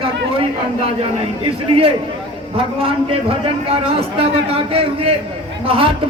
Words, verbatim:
का कोई अंदाजा नहीं। इसलिए भगवान के भजन का रास्ता बताते हुए महात्मा